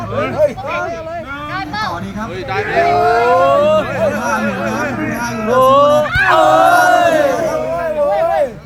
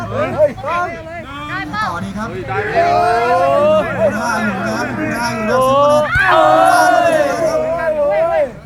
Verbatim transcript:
เฮ้ยได้เปล่าดีครับได้แล้ว